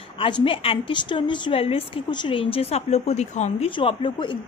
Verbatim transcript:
आज मैं anti स्टर्निश jewelleries के कुछ रेंजेस आप लोग को दिखाऊंगी जो आप लोग को